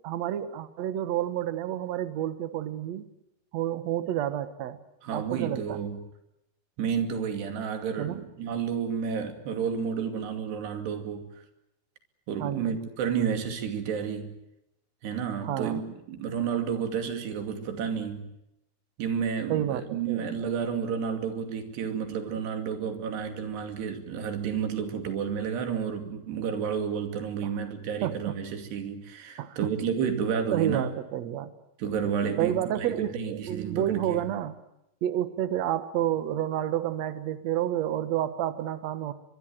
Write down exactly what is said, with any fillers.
हमारी हमारे जो रोल मॉडल है वो हमारे गोल के अकॉर्डिंग ही हो हो तो ज्यादा अच्छा है। हाँ आपको क्या वही तो, लगता है? मेन तो वही है ना। अगर है ना? मान लो मैं रोल मॉडल बना लूं रोनाल्डो को, और हाँ जी। मैं तो करनी है एसएससी की तैयारी, है ना, तो हाँ रोनाल्डो को तो एसएससी का कुछ पता नहीं। ये मैं सही बात है, सही मैं बात है। लगा रहा हूँ रोनाल्डो को देख के, मतलब रोनाल्डो को अपना आइडल मान के हर दिन मतलब फुटबॉल में लगा रहा हूँ, और घर वालों को बोलता रहूँ भाई मैं तो तैयारी कर रहा हूँ एसएससी की। तो मतलब वही तो बात होगी सही ना। बात है, सही बात है। तो घर वाले भी सही बात है, पढ़ाई फिर कर इस देंगे किसी दिन वही पकड़ के। होगा ना कि उससे फिर आप तो रोनाल्डो का मैच देखते रहोगे और जो आपका अपना काम है